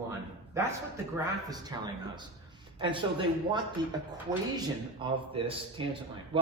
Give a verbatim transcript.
one. That's what the graph is telling us. And so they want the equation of this tangent line. Well,